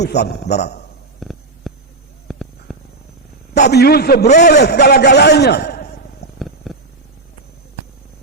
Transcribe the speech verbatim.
Ustaz Barat. Tapi Yusuf beroleh segala-galanya.